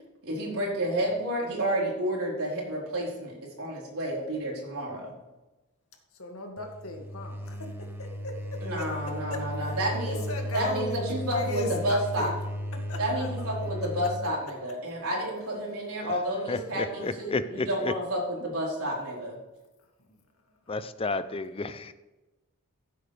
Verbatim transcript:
If he break your headboard, he already ordered the head replacement. It's on its way. It'll be there tomorrow. So no duct tape, huh? no, no, no, no. That means that means that you fucking with the bus stop. That means you fucking with the bus stop, nigga. And I didn't put him in there, although he's packing too. You don't want to fuck with the bus stop, nigga. Bus stop, nigga.